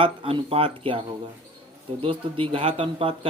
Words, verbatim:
अनुपात क्या होगा? तो दोस्तों द्विघात अनुपात का